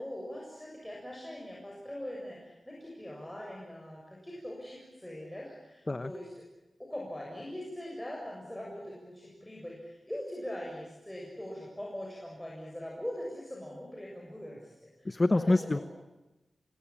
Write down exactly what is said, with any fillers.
О, у вас все-таки отношения построены на K P I, на каких-то общих целях. То Так. есть у компании есть цель, да, там заработать, получить прибыль, и у тебя есть цель тоже помочь компании заработать и самому при этом вырасти. То есть в этом смысле Поэтому